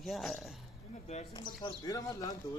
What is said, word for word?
क्या है